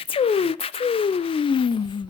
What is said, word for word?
(no speech)